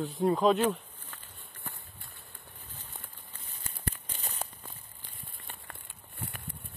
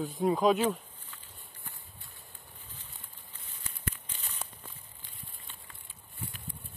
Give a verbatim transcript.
Z nim chodził.